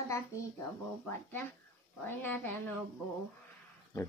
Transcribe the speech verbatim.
Tadi kamu pada poinnya dan nobo.